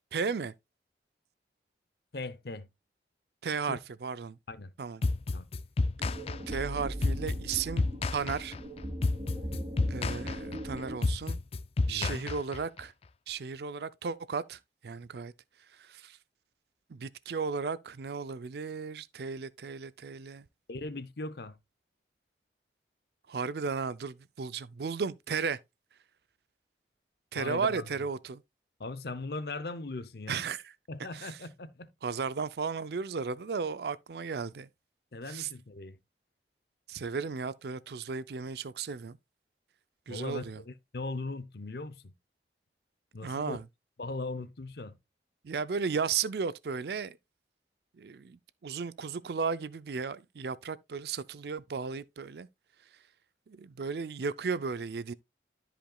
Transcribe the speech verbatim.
P mi? T, T. T T. harfi pardon. Aynen. Tamam. Tamam. T harfiyle isim Taner. Ee, Taner olsun. Güzel. Şehir olarak şehir olarak Tokat. Yani gayet. Bitki olarak ne olabilir? T ile T ile T ile. Eyle bitki yok ha. Harbiden ha, dur bulacağım. Buldum. Tere. Tere var ya, Hayda. tereotu. Abi sen bunları nereden buluyorsun ya? Pazardan falan alıyoruz arada, da o aklıma geldi. Sever misin tereyi? Severim ya, böyle tuzlayıp yemeyi çok seviyorum. Güzel Vallahi ben oluyor. tereyin ne olduğunu unuttum biliyor musun? Nasıl oldu? Ha, Vallahi unuttum şu an. ya böyle yassı bir ot böyle, e, uzun kuzu kulağı gibi bir ya- yaprak, böyle satılıyor bağlayıp böyle. E, Böyle yakıyor böyle yedi.